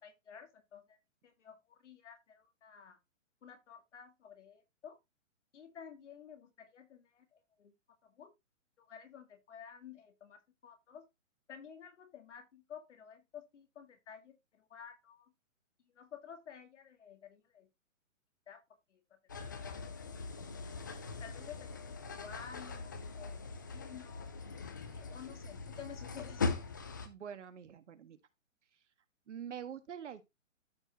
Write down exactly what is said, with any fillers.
Spice Girls, entonces se me ocurría hacer una, una torta sobre esto. Y también me gustaría tener eh, photobooth, lugares donde puedan eh, tomarse fotos. También algo temático, pero esto sí con detalles peruanos. Y nosotros a ella de cariño le decimos, porque pues, tal vez de peruano, o no sé, ¿tú qué me sugieres? Bueno, amiga, bueno, mira. Me gusta la